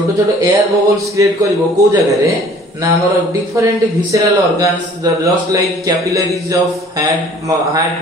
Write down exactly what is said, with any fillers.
छोट छोट air bubbles create करिवो को जगह रे ना हमर different visceral organs just like capillaries of head heart